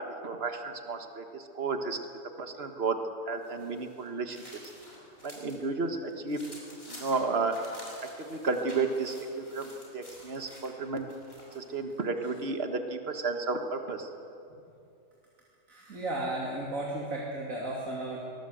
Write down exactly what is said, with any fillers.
professional responsibilities coexist with the personal growth and, and meaningful relationships. When individuals achieve, you know, uh, actively cultivate this equilibrium, they experience fulfillment, sustained productivity, and the deeper sense of purpose. Yeah, an important factor that often